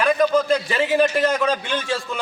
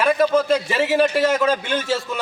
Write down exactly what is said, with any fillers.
జరగకపోతే జరిగినట్టుగా కూడా బిల్లులు చేసుకున్నారు.